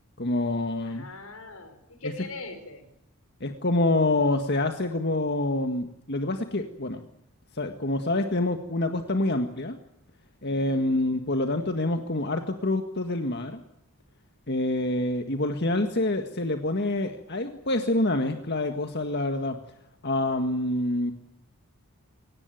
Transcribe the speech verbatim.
Como, Ah, ¿y qué ese tiene ese? es como se hace como, lo que pasa es que, bueno, sa- como sabes, tenemos una costa muy amplia, em, por lo tanto tenemos como hartos productos del mar. Eh, y por lo general se, se le pone, ahí puede ser una mezcla de cosas, la verdad. Am,